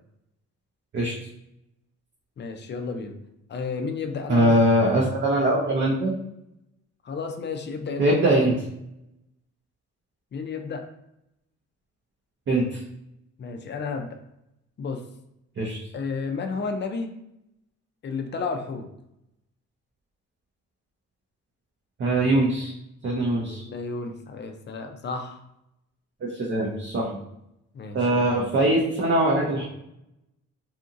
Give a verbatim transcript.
قشطة. ماشي يلا بينا. آه مين يبدأ، انا ولا انت؟ آه، أسأل أنا الأول ولا أنت؟ خلاص ماشي، ابدأ انت. ابدأ أنت. مين يبدأ؟ أنت. ماشي انا هبدأ. بص. قشطة. آه من هو النبي اللي ابتلعه الحوت؟ آه، يونس، سيدنا يونس. سيدنا يونس عليه السلام، صح. لسه سامع صح. ماشي يلا. آه، في أي سنة وقعت